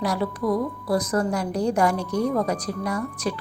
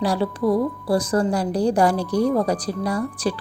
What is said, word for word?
నలుపు వస్తుందండి. దానికి ఒక చిన్న చిట్కా